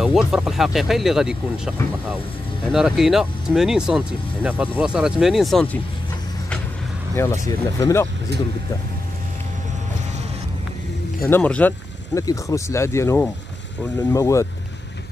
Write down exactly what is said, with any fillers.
هو الفرق الحقيقي اللي غادي يكون ان شاء الله. ها هو هنا راه كاينه ثمانين سنتيم، هنا في هذه البلاصه راه ثمانين سنتيم. يلا سيدنا فهمنا، نزيدو لقدام. هنا مرجان، هنا تيدخلوا السلعه ديالهم والمواد